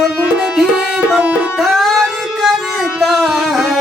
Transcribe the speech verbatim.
(no speech)